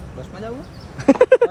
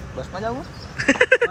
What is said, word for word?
બસમાં જવું